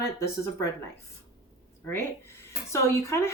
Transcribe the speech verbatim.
This is a bread knife, all right? So you kind of